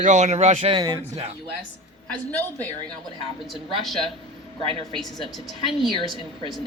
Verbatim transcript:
Going to Russia and no. The U S has no bearing on what happens in Russia. Griner faces up to ten years in prison